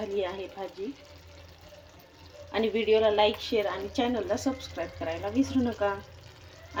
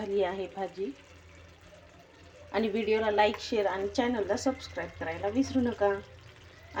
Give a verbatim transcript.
झाली आहे भाजी. आणि व्हिडिओला लाईक शेअर आणि चॅनलला सबस्क्राईब करायला विसरू नका.